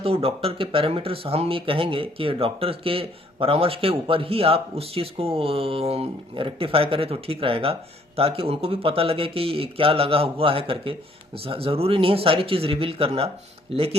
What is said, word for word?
तो डॉक्टर के पैरामीटर्स हम ये कहेंगे कि डॉक्टर के परामर्श के ऊपर ही आप उस चीज़ को रेक्टिफाई करें तो ठीक रहेगा, ताकि उनको भी पता लगे कि क्या लगा हुआ है करके। ज़रूरी नहीं है सारी चीज़ रिवील करना, लेकिन